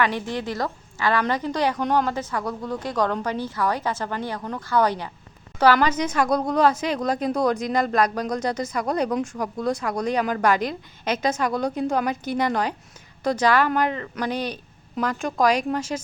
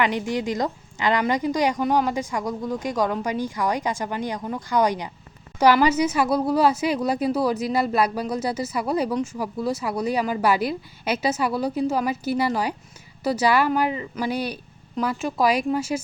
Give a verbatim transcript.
পানি দিয়ে দিল। আর আমরা কিন্তু এখনও আমাদের ছাগলগুলোকে গরম পানি খাওয়াই, কাঁচা পানি এখনও খাওয়াই না। তো আমার যে ছাগলগুলো আছে এগুলো কিন্তু অরিজিনাল ব্ল্যাক বেঙ্গল জাতের ছাগল এবং সবগুলো ছাগলই আমার বাড়ির, একটা ছাগলও কিন্তু আমার কিনা নয়। তো যা আমার মানে মাত্র কয়েক মাসের